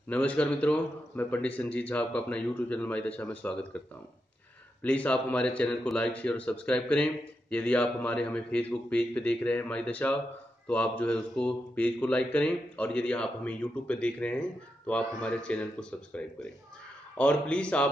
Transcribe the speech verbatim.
नमस्कार मित्रों, मैं पंडित संजीत झा आपका अपना यूट्यूब चैनल माई दशा में स्वागत करता हूं। प्लीज़ आप हमारे चैनल को लाइक शेयर और सब्सक्राइब करें। यदि आप हमारे हमें फेसबुक पेज पे देख रहे हैं माई दशा, तो आप जो है उसको पेज को लाइक करें, और यदि आप हमें यूट्यूब पे देख रहे हैं तो आप हमारे चैनल को सब्सक्राइब करें। और प्लीज़ आप